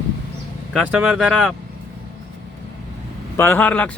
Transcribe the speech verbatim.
customer ధర పదహారు లక్షలు